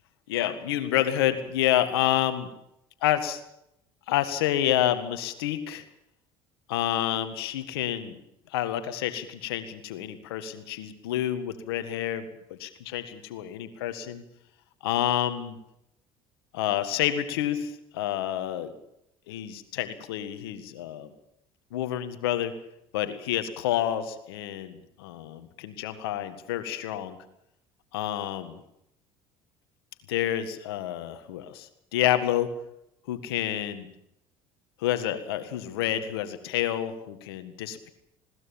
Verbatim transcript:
Yeah, Mutant Brotherhood. Yeah, um, I s- I say uh, Mystique. Um, she can, uh, like I said, she can change into any person. She's blue with red hair, but she can change into any person. Um, uh, Sabretooth, uh, he's technically he's uh, Wolverine's brother, but he has claws and um, can jump high. It's very strong. Um, there's uh, who else? Diablo, who can who has a uh, who's red, who has a tail, who can dis-